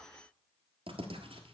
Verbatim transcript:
(no speech)